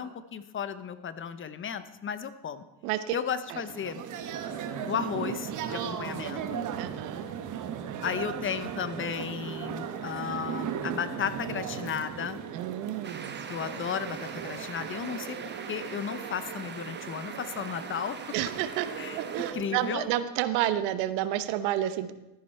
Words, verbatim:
um pouquinho fora do meu padrão de alimentos, mas eu como. Mas que Eu gosto de fazer o arroz de acompanhamento. Aham. Aí eu tenho também ah, a batata gratinada, Hum. que eu adoro batata gratinada. Eu não sei porque eu não faço também durante o ano, eu faço só no Natal. Dá, Incrível. dá trabalho, né? Deve dar mais trabalho assim.